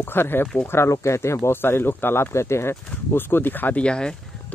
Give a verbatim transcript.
पोखर है, पोखरा लोग कहते हैं, बहुत सारे लोग तालाब कहते हैं, उसको दिखा दिया है।